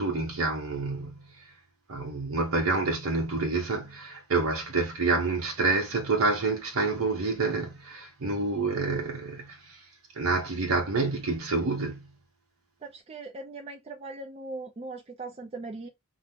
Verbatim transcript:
altura em que há um, um apagão desta natureza, eu acho que deve criar muito stress a toda a gente que está envolvida no, na atividade médica e de saúde. Sabes que a minha mãe trabalha no, no Hospital Santa Maria